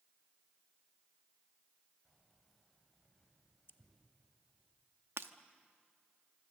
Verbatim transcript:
(no speech)